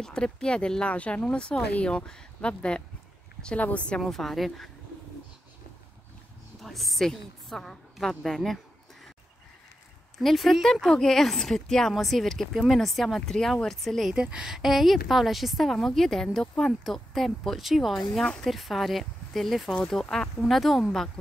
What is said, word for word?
il treppiede là, cioè non lo so io, vabbè, ce la possiamo fare. Dai, sì, pizza. Va bene. Nel frattempo che aspettiamo, sì, perché più o meno stiamo a three hours later, eh, io e Paola ci stavamo chiedendo quanto tempo ci voglia per fare delle foto a una tomba